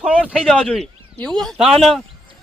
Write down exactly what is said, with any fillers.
Forward થઈ જવા જોઈએ. એવું તાને